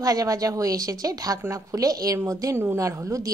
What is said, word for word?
ভাজা ভাজা হয়ে এসেছে। ঢাকনা খুলে এর মধ্যে নুন আর হলুদ দিয়ে